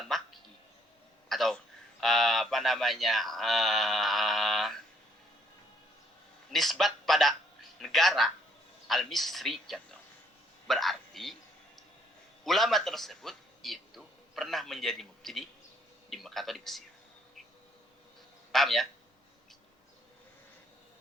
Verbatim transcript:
maki atau uh, apa namanya uh, nisbat pada negara al-Misri contoh. Berarti ulama tersebut itu pernah menjadi mufti di, di Mekah atau di Mesir. Paham ya?